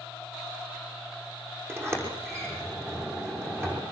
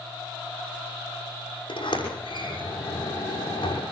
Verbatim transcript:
(no speech)